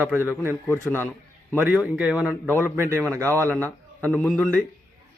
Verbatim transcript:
ప్రజలకు నేను కోరుచున్నాను. మరియు ఇంకా ఏమైనా డెవలప్మెంట్ ఏమైనా కావాలన్నా నన్ను ముందుండి